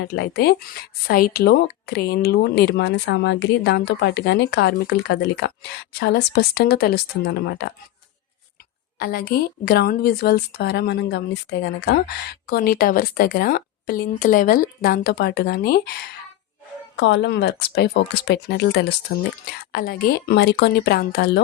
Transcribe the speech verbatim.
అట్లయితే సైట్లో క్రేన్లు, నిర్మాణ సామాగ్రి, దాంతోపాటుగానే కార్మికుల కదలిక చాలా స్పష్టంగా తెలుస్తుంది అన్నమాట. అలాగే గ్రౌండ్ విజువల్స్ ద్వారా మనం గమనిస్తే కనుక కొన్ని టవర్స్ దగ్గర ప్లింత్ లెవెల్, దాంతోపాటుగానే కాలం వర్క్స్పై ఫోకస్ పెట్టినట్లు తెలుస్తుంది. అలాగే మరికొన్ని ప్రాంతాల్లో